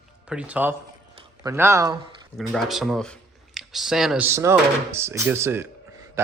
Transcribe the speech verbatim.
Pretty tough. But now we're gonna grab some of Santa's snow. It gives it